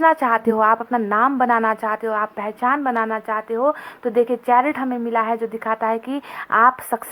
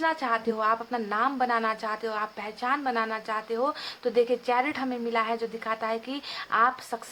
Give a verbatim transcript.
चाहते हो, आप अपना नाम बनाना चाहते हो, आप पहचान बनाना चाहते हो, तो देखिए चैरिट हमें मिला है जो दिखाता है कि आप सक्सेस